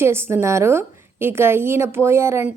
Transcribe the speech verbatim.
చేస్తున్నారు. ఇక ఈయన పోయారంటే